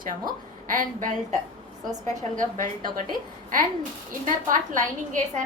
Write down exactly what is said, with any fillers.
ఇచ్చాము. And belt, so స్పెషల్గా belt ఒకటి, అండ్ ఇన్నర్ పార్ట్ లైనింగ్ వేసాను.